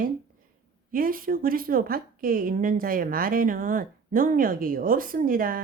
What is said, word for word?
예수 그리스도 밖에 있는 자의 말에는 능력이 없습니다.